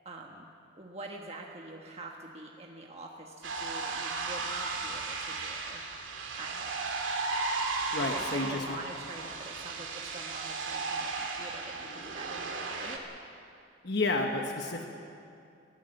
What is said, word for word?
um, what exactly you have to be in the office to do that you would not be able to do at home. So Right, so you you're just monitoring it, but it sounds like you're still monitoring from the computer, but you can do that when you're right? yeah, but specific